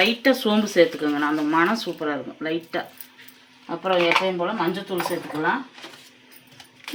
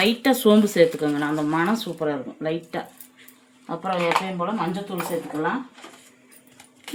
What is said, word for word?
லைட்டாக சோம்பு சேர்த்துக்கோங்கண்ணா, அந்த மனம் சூப்பராக இருக்கும் லைட்டாக. அப்புறம் எப்பயும் போல் மஞ்சத்தூள் சேர்த்துக்கலாம்.